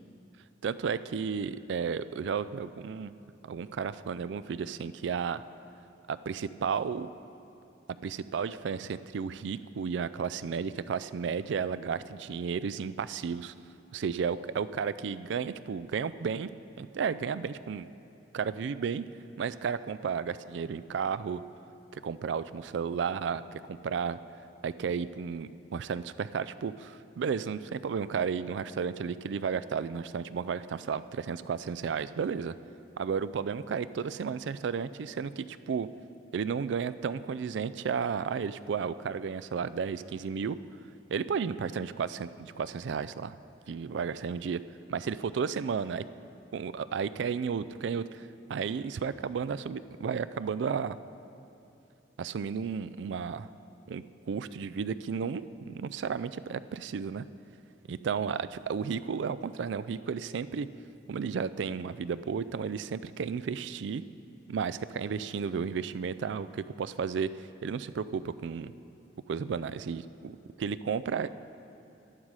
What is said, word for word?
Tanto é que é, eu já ouvi algum, algum cara falando em algum vídeo assim que a, a principal a principal diferença entre o rico e a classe média é que a classe média ela gasta dinheiros em passivos. Ou seja, é o, é o cara que ganha, tipo, ganha bem, é, ganha bem, tipo, um, o cara vive bem, mas o cara compra, gasta dinheiro em carro, quer comprar o último celular, quer comprar, aí quer ir para um, um restaurante super caro, tipo, beleza, não tem problema o cara ir num restaurante ali que ele vai gastar ali num restaurante bom, vai gastar, sei lá, trezentos, quatrocentos reais, beleza. Agora o problema é o cara ir toda semana nesse restaurante, sendo que, tipo, ele não ganha tão condizente a, a ele, tipo, ah, o cara ganha, sei lá, dez, quinze mil, ele pode ir no restaurante de quatrocentos, de quatrocentos reais lá, que vai gastar em um dia, mas se ele for toda semana, aí, aí quer ir em outro, quer ir em outro, aí isso vai acabando a subir, vai acabando a assumindo um, uma, um custo de vida que não, não necessariamente é preciso, né? Então, a, o rico é ao contrário, né? O rico, ele sempre, como ele já tem uma vida boa, então ele sempre quer investir mais, quer ficar investindo, ver o investimento, ah, o que, que eu posso fazer. Ele não se preocupa com, com coisas banais. E o, o que ele compra